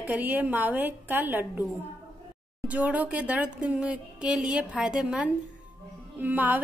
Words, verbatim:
करिए मावे का लड्डू। जोड़ों के दर्द के लिए फायदेमंद। मावे